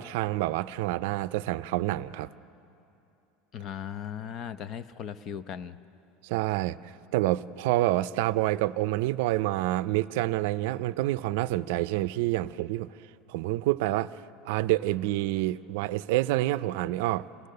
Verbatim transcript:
ทางแบบว่าทางลาด้าจะใส่รองเท้าหนังครับอ่าจะให้คนละฟิลกันใช่แต่แบบพอแบบว่า Starboy กับ Omani Boy มา mix กันอะไรเงี้ยมันก็มีความน่าสนใจใช่ไหมพี่อย่างผมที่ผมผมเพิ่งพูดไปว่า R The เอ บี วาย เอส เอส อสเอสอะไรเงี้ยผมอ่านไม่ออก